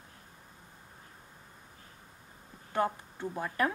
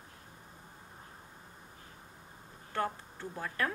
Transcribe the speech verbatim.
top to bottom.